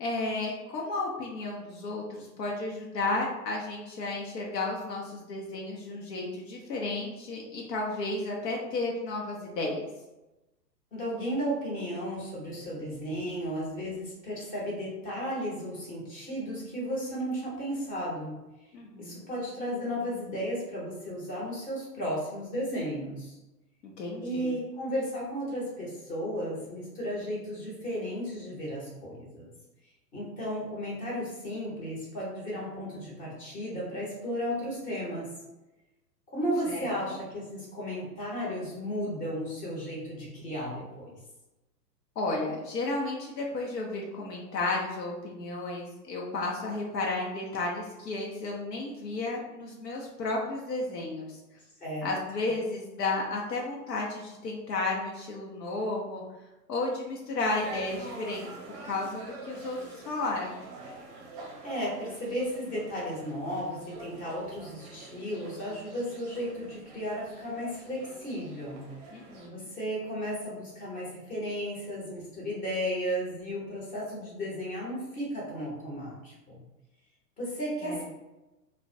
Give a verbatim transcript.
Eh, como a opinião dos outros pode ajudar a gente a enxergar os nossos desenhos de um jeito diferente e talvez até ter novas ideias? Quando alguém dá opinião sobre o seu desenho, às vezes percebe detalhes ou sentidos que você não tinha pensado. Isso Uhum, pode trazer novas ideias para você usar nos seus próximos desenhos. entendi. E conversar com outras pessoas mistura jeitos diferentes de ver as coisas. Então, um comentário simples pode virar um ponto de partida para explorar outros temas. Como você Certo. acha que esses comentários mudam o seu jeito de criar depois? Olha, geralmente depois de ouvir comentários ou opiniões, eu passo a reparar em detalhes que antes eu nem via nos meus próprios desenhos. Às Certo. vezes dá até vontade de tentar um estilo novo ou de misturar ideias diferentes por causa do que os outros falaram. É, perceber esses detalhes novos e tentar outros estilos ajuda seu jeito de criar a ficar mais flexível. Uhum. Você começa a buscar mais referências, mistura ideias e o processo de desenhar não fica tão automático. Você quer É.